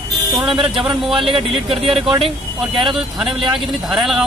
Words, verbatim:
तो उन्होंने मेरा जबरन मोबाइल लेकर डिलीट कर दिया रिकॉर्डिंग और कह रहा तो थाने में ले आके इतनी धाराएं लगाऊं।